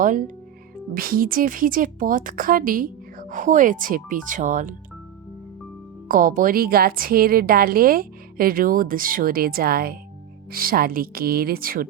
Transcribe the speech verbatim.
জল ভিজে ভিজে পথখানি হয়েছে পিছল। কবরী গাছের ডালে রোদ সরে যায়, শালিকের ছোট